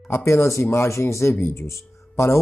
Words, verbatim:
apenas imagens e vídeos. Para